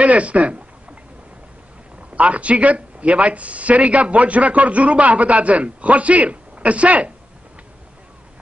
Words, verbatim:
Էլեսնեմ, աղջիկըտ և այդ սերիգա ոչ ռակորդ զուրու բահվտած են, խոսիր, էսե։